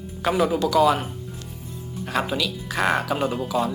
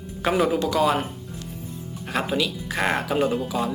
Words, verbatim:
กำหนดอุปกรณ์นะครับตัวนี้ค่ากำหนดอุปกรณ์